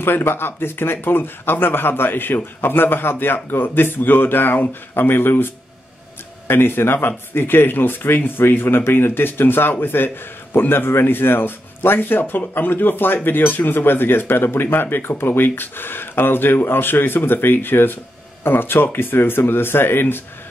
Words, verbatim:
complained about app disconnect problem. I've never had that issue. I've never had the app go, this will go down and we lose anything. I've had the occasional screen freeze when I've been a distance out with it, but never anything else. Like I said, I'll probably, I'm going to do a flight video as soon as the weather gets better, but it might be a couple of weeks, and I'll do, I'll show you some of the features, and I'll talk you through some of the settings.